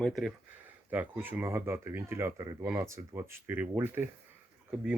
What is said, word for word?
метрів. Так, хочу нагадати, вентилятори дванадцять двадцять чотири вольти, кабіна.